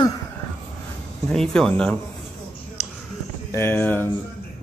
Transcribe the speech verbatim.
How you feeling, though? And